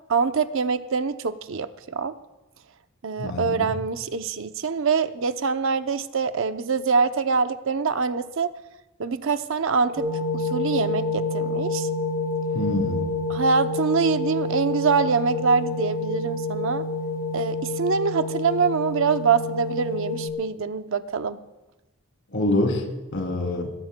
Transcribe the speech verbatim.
Antep yemeklerini çok iyi yapıyor. Eee, Vay be. öğrenmiş eşi için ve geçenlerde, işte, eee, bize ziyarete geldiklerinde annesi böyle birkaç tane Antep usulü yemek getirmiş. Hımm. Hayatımda yediğim en güzel yemeklerdi diyebilirim sana. Eee, isimlerini hatırlamıyorum ama biraz bahsedebilirim. Yemiş miydin? Bir bakalım. Olur. Eee